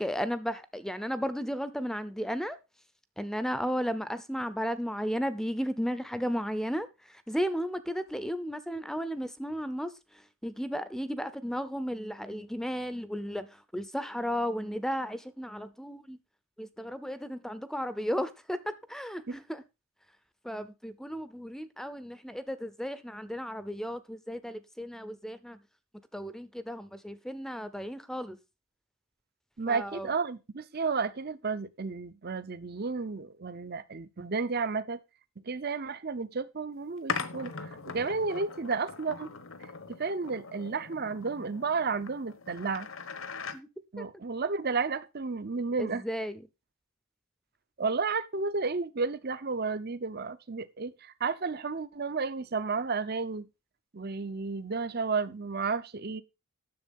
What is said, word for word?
أنا بح يعني أنا برضه دي غلطة من عندي أنا، إن أنا آه لمّا أسمع بلد معيّنة بييجي في دماغي حاجة معيّنة، زي ما هُم كده تلاقيهم مثلًا أول لمّا يسمعوا عن مصر ييجي بقى ييجي بقى في دماغهم الع الجمال وال والصحرا وإن ده عيشتنا على طول، ويستغربوا إيه ده، ده أنتم عندكم عربيات. فبيكونوا مبهورين أوي إن إحنا إيه ده، ده إزاي إحنا عندنا عربيات، وإزاي ده لبسنا، وإزاي إحنا متطورين كده، هُم شايفيننا ضايعين خالص. ف ما اكيد اه بصي، هو اكيد البرازي... البرازيليين ولا البلدان دي عامة، اكيد زي ما احنا بنشوفهم هم بيشوفونا. كمان يا بنتي ده اصلا كفاية ان اللحمة عندهم، البقرة عندهم متدلعة، والله متدلعين اكتر من- مننا. إزاي؟ والله عارفة مثلا ايه، مش بيقولك لحمة برازيلي ما اعرفش بي... ايه، عارفة اللحوم ان هما ايه بيسمعوها اغاني ويدوها شاور ما اعرفش ايه.